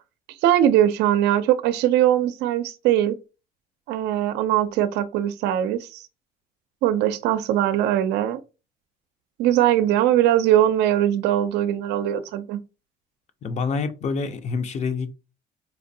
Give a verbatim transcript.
Güzel gidiyor şu an ya. Çok aşırı yoğun bir servis değil. Ee, on altı yataklı bir servis. Burada işte hastalarla öyle. Güzel gidiyor ama biraz yoğun ve yorucu da olduğu günler oluyor tabii. Ya bana hep böyle hemşirelik